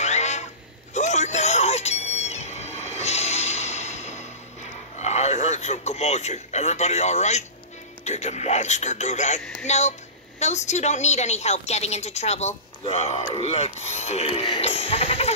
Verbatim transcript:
Or not! I heard some commotion. Everybody all right? Did the monster do that? Nope. Those two don't need any help getting into trouble. Now, let's see.